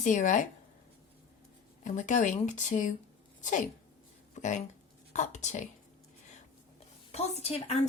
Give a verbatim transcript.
zero, and we're going to two. We're going up two. Positive and